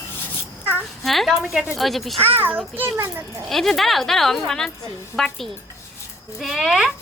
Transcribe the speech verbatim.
হ্যাঁ ওই যে পিসি কেটে দেবে পিসি। এই যে দাঁড়াও দাঁড়াও আমি বানাচ্ছি বাটি যে